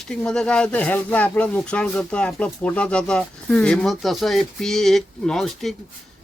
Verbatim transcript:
Plastic मध्ये काय ते हेल्थला आपलं नुकसान करतं, आपलं पोटात जातं. हे मग तसं हे पी एक नॉनस्टिक